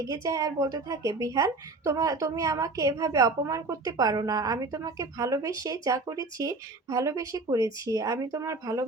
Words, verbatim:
রেগে যায় আর বলতে থাকে, বিহান তোমা তুমি আমাকে এভাবে অপমান করতে পারো না। আমি তোমাকে ভালোবেসে যা করেছি ভালোবেসে করেছি। আমি তোমার ভালো